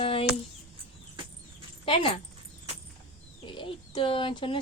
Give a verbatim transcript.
তাই না? এই তো শোনো